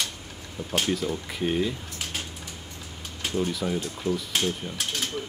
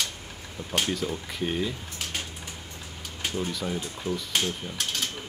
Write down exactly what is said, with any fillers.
The puppies are okay. So this one you have to close first, yeah.